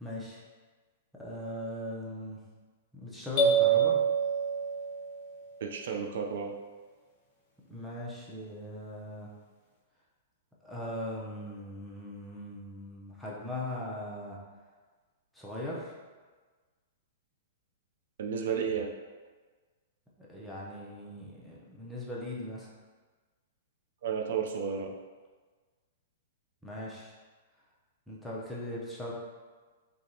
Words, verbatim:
ماشي. آه... بتشتغل بالكهرباء؟ بتشتغل بالكهرباء. ماشي. آه... آم... حجمها صغير؟ بالنسبة لي يعني يعني بالنسبة لإيدي مثلا. أنا يعتبر صغيرة. ماشي. انت قلت لي بتشتغل